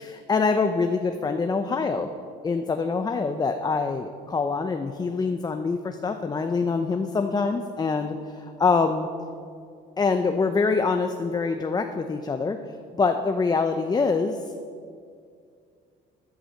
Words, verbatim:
And I have a really good friend in Ohio, in Southern Ohio, that I call on, and he leans on me for stuff, and I lean on him sometimes. And um, and we're very honest and very direct with each other. But the reality is,